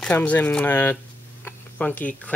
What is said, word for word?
Comes in a funky